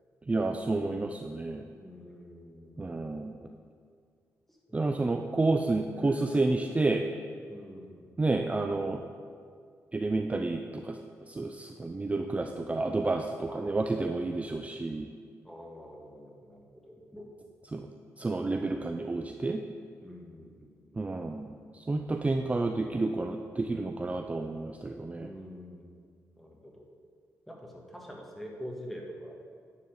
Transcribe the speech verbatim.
いや、そう思いますよね。うーん。うん。だからそのコースにコース制にして、うん。ね、あの、エレメンタリーとか、そうそうミドルクラスとかアドバンスとかね、分けてもいいでしょうし、ああ、なるほど。その、そのレベル感に応じて、うん。うん、そういった展開はできるかな、できるのかなとは思いましたけどうーね。ん。なるほど。やっぱその他社の成功事例とか